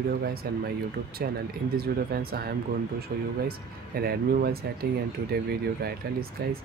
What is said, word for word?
Video guys and my YouTube channel. In this video friends I am going to show you guys a Redmi mobile setting, and today video title is guys